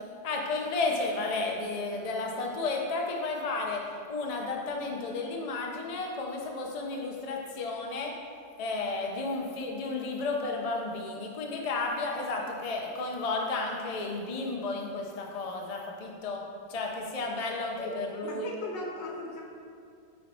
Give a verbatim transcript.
Ecco, invece vabbè, de, della statuetta ti vai a fare un adattamento dell'immagine come se fosse un'illustrazione eh, di, un, di un libro per bambini, quindi che abbia, esatto, che coinvolga anche il bimbo in questa cosa, capito? Cioè che sia bello anche per lui.